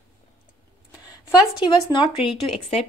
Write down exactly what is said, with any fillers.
First, he was not ready to accept